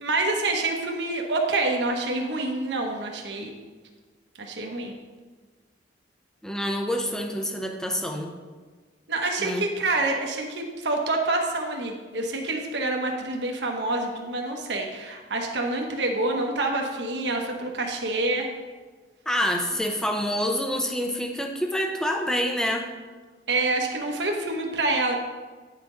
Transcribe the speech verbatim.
Mas assim, achei o filme ok, não achei ruim, não, não achei. Achei ruim. Não, não gostou então dessa adaptação. Não, achei que, Hum. cara, achei que faltou atuação ali. Eu sei que eles pegaram uma atriz bem famosa e tudo, mas não sei. Acho que ela não entregou, não tava afim, ela foi pro cachê. Ah, ser famoso não significa que vai atuar bem, né? É, acho que não foi o filme pra ela.